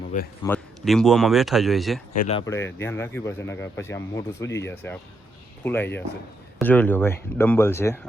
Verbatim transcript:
હવે લીંબુમાં બેઠા જ હોય છે એટલે આપણે ધ્યાન રાખવી પડશે, નકર પછી આમ મોઢું સૂજી જશે, આ ફૂલાઈ જશે. જોઈ લો ભાઈ, ડમ્બલ છે